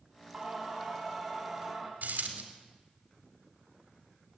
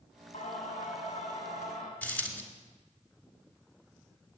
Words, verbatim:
(no speech)